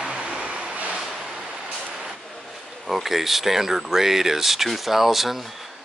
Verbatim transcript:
Okay, standard rate is two thousand.